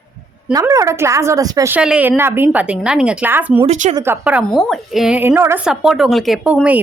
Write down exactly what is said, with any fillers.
நம்மளோட கிளாஸோட ஸ்பெஷலே என்ன அப்படின்னு பார்த்தீங்கன்னா, நீங்கள் கிளாஸ் முடிச்சதுக்கப்புறமும் எ என்னோட சப்போர்ட் உங்களுக்கு எப்போவுமே